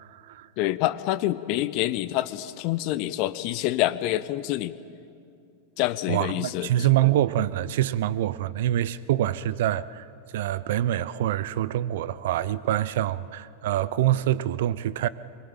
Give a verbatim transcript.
对，他他就没给你，他只是通知你说提前两个月通知你，这样子一个哇，意思。那其实蛮过分的，其实蛮过分的，因为不管是在呃北美或者说中国的话，一般像呃公司主动去开